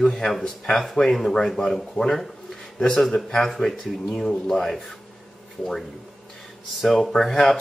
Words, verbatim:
You have this pathway in the right bottom corner. This is the pathway to new life for you. So perhaps